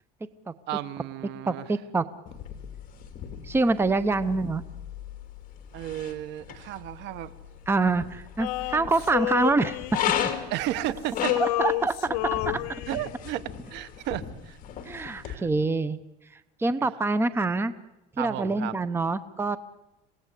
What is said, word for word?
ติ๊กตอกอืติ๊กตอกติ๊กตอกมติ๊กตอกชื่อมันแต่ยากๆนิดนึงเหรอเออข้ามครับข้ามครับอ่าอ่ะข้ามครบสามครั้งแล้วนะ โอเคเกมต่อไปนะคะ คที่รับเราผมครับจะเล่นกันเนาะก็